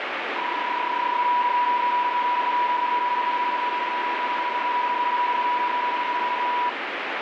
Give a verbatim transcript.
(no speech)